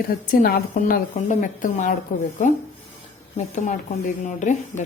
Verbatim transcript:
ಹಚ್ಚಿ ನಾದ್ಕೊಂಡು ನಾದ್ಕೊಂಡು ಮೆತ್ತಗೆ ಮಾಡ್ಕೋಬೇಕು. ಮೆತ್ತ ಮಾಡ್ಕೊಂಡು ಈಗ ನೋಡ್ರಿ